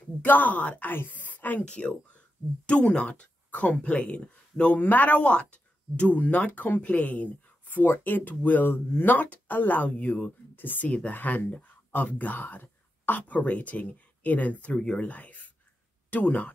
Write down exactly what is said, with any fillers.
God, I thank you. Do not complain. No matter what, do not complain, for it will not allow you to see the hand of God operating in and through your life. Do not